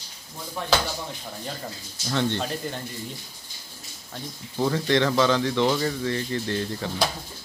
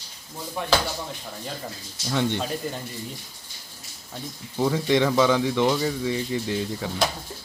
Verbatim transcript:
ਮੁੱਲ ਭਾਜੀ ਦਾ ਭਾਵੇਂ ਅਠਾਰਾਂ ਹਜ਼ਾਰ ਕਰ ਲਈਏ। ਹਾਂਜੀ ਸਾਢੇ ਤੇਰਾਂ ਦੇ ਦਈਏ। ਹਾਂਜੀ ਪੂਰੇ ਤੇਰਾਂ ਬਾਰਾਂ ਦੀ ਦੋਗੇ ਦੇ ਕੇ ਦੇ ਜੇ ਕਰਨਾ